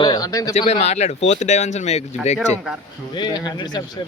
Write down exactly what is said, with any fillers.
చెప్పే మాట్లాడు fourth dimension break చేయి.